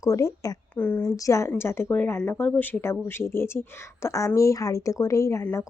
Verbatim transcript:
করে এক যা যাতে করে রান্না করব সেটা বসিয়ে দিয়েছি। তো আমি এই হাঁড়িতে করেই রান্না